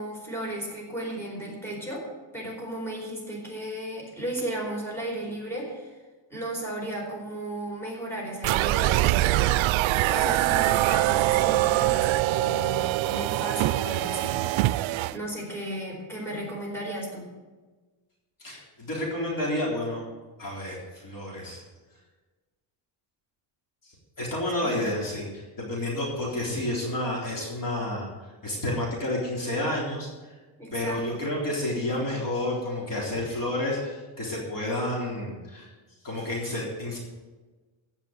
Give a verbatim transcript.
flores que cuelguen del techo, pero como me dijiste que lo hiciéramos al aire libre, no sabría cómo mejorar esa no sé qué, qué me recomendarías tú. Te recomendaría, bueno, a ver, flores. Está buena la idea, sí, dependiendo, porque sí, es una, es una, es temática de quince años, pero yo Exacto. creo que sería mejor como que hacer flores que se puedan como que inse-